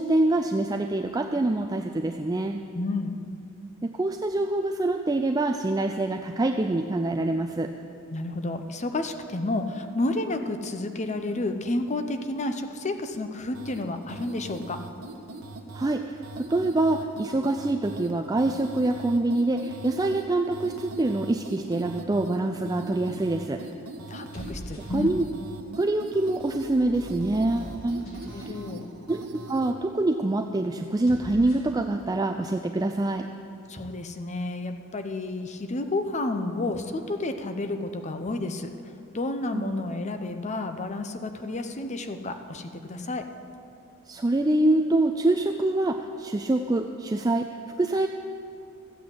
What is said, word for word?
視点が示されているかっていうのも大切ですね。うん、でこうした情報が揃っていれば信頼性が高いというふうに考えられます。なるほど。忙しくても無理なく続けられる健康的な食生活の工夫っていうのはあるんでしょうか？はい、例えば忙しい時は外食やコンビニで野菜やタンパク質っていうのを意識して選ぶとバランスが取りやすいです。タンパク質、他に取り置きもおすすめですね。何か特に困っている食事のタイミングとかがあったら教えてください。そうですね。やっぱり昼ご飯を外で食べることが多いです。どんなものを選べばバランスが取りやすいんでしょうか？教えてください。それで言うと昼食は主食、主菜、副菜